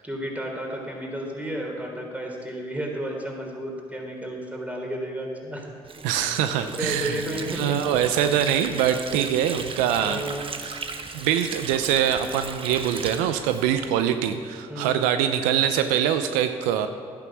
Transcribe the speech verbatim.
क्योंकि टाटा का केमिकल्स भी है और टाटा का स्टील भी है, तो अच्छा मजबूत केमिकल सब डाल के देगा अच्छा। वैसे तो नहीं है। हाँ, वैसे तो नहीं, बट ठीक है उनका हाँ, बिल्ट, जैसे अपन ये बोलते हैं ना, उसका बिल्ट क्वालिटी, हर हम्म, गाड़ी निकलने से पहले उसका एक